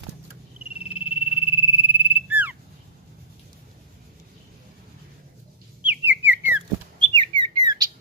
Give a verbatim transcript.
(no speech)